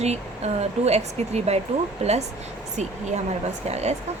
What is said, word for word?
three to x की three by two plus सी, ये हमारे पास क्या आ गया इसका